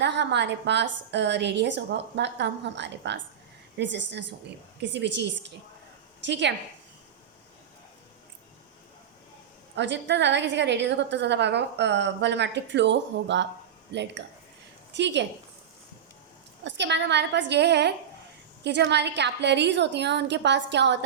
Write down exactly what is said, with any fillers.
जितना हमारे पास रेडियस होगा उतना कम हमारे पास रेजिस्टेंस होगी किसी भी चीज़ की, ठीक है। और जितना ज़्यादा किसी का रेडियस होगा उतना ज़्यादा हमारा वॉल्यूमेट्रिक फ्लो होगा ब्लड का, ठीक है। उसके बाद हमारे पास ये है कि जो हमारी कैपिलरीज होती हैं उनके पास क्या होता है,